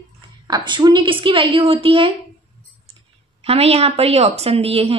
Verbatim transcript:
अब शून्य किसकी वैल्यू होती है, हमें यहाँ पर ये ऑप्शन दिए हैं,